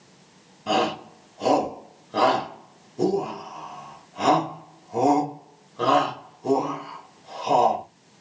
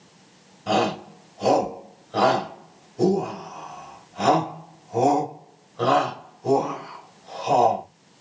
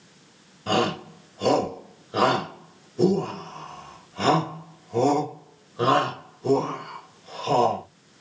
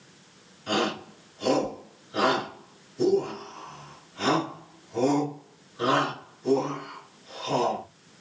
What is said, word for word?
(no speech)